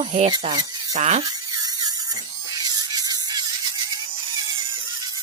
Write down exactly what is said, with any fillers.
reta, tá?